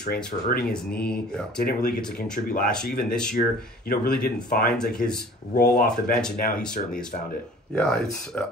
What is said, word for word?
transfer, hurting his knee, yeah. didn't really get to contribute last year. Even this year, you know, really didn't find like his role off the bench, and now he certainly has found it. Yeah, it's. Uh,